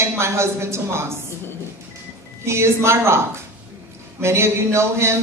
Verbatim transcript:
thank my husband, Tomas. He is my rock. Many of you know him.